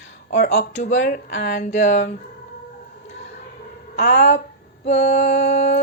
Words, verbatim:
or October, and um, आप